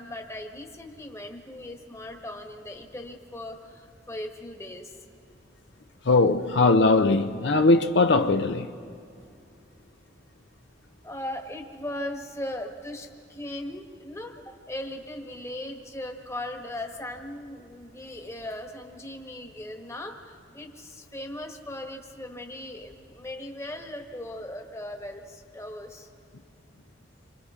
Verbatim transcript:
but I recently went to a small town in the Italy for for a few days. Oh, how lovely. Uh, which part of Italy? Uh, it was uh, Tuscany, no, a little village uh, called uh, Sangi, uh, Sangimigna. It's famous for its medi- medieval to- uh, towers. towers.